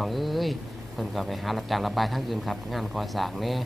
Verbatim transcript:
เอ้ยเพิ่นก็ไปหารับจ้างระบายทางอื่นครับงานก่อสร้างเนี่ย